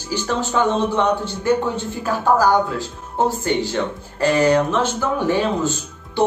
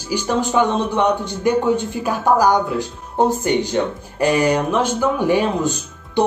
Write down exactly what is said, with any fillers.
Estamos falando do ato de decodificar palavras, ou seja, é, nós não lemos